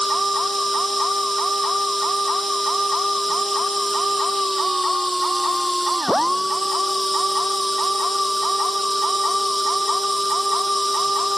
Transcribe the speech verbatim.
(no speech)